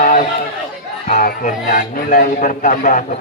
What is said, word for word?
akhirnya nilai bertambah